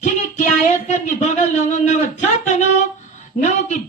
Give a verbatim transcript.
Kiki kiayat kan ki dogal nangong ngawa jatano ngawa ki